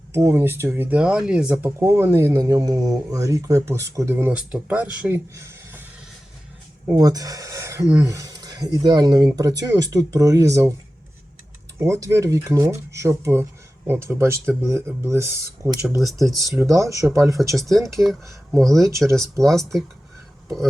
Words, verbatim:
повністю в ідеалі, запакований, на ньому рік випуску дев'яносто перший. От. Ідеально він працює. Ось тут прорізав отвір, вікно, щоб, от ви бачите, блискуче блистить слюда, щоб альфа-частинки могли через пластик